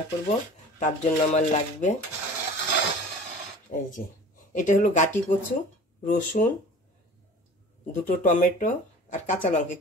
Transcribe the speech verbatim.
করব তার জন্য আমার লাগবে এই যে এটা হলো গাটি কচু, রসুন, দুটো টমেটো আর কাঁচা লঙ্কা